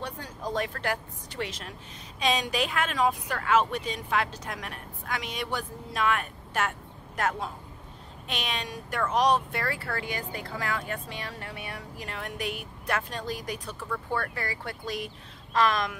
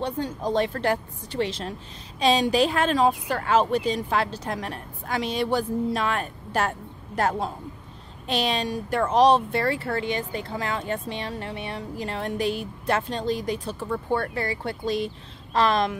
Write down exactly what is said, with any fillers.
wasn't a life or death situation, and they had an officer out within five to ten minutes. I mean, it was not that that long, and they're all very courteous. They come out, yes ma'am, no ma'am, you know, and they definitely they took a report very quickly. Um,